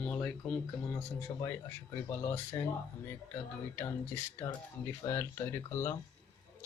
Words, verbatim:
আসসালামাইকুম, কেমন আছেন সবাই? আশা করি ভালো আছেন। আমি একটা দুই ট্রানজিস্টর অ্যাম্পলিফায়ার তৈরি করলাম।